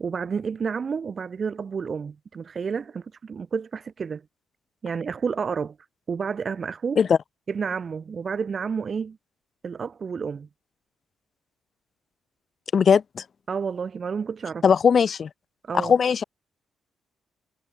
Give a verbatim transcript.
وبعدين ابن عمه وبعد كده الاب والام. انت متخيله؟ انا ما كنتش ما كنتش بحسب كده، يعني اخوه الاقرب وبعد ما اخوه ايه ده؟ ابن عمه وبعد ابن عمه ايه الاب والام. بجد؟ اه والله معلومه ما كنتش طب اعرفها. اخوه ماشي اخوه اه ماشي